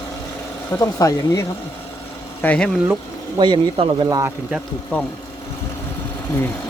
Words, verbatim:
ก็ต้องใส่อย่างนี้ครับใส่ให้มันลุกไว้อย่างนี้ตลอดเวลาถึงจะถูกต้องนี่